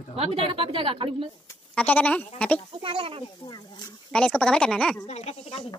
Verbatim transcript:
पाक जाएगा पाक जाएगा खाली। अब क्या करना है हैप्पी? पहले इसको कवर करना है ना।